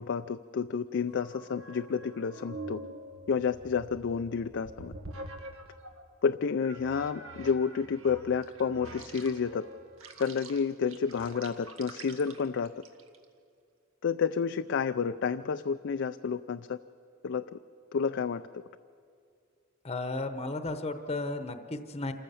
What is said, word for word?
पाहतो तो तो तीन तासात सं जिकडं-तिकडं संपतो किंवा जास्तीत जास्त दोन ते दीड तासामध्ये. पण ते ह्या जे ओ-टी-टी प प्लॅटफॉर्मवरती सीरीज येतात, त्यांना की त्यांचे भाग राहतात किंवा सीझन पण राहतात. तर त्याच्याविषयी काय आहे बरं? टाईमपास होत नाही जास्त लोकांचा? तुला तू तुला काय वाटतं बरं? अ, मला तर असं वाटतं नक्कीच नाही.